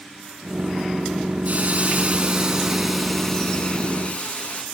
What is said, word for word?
(no speech)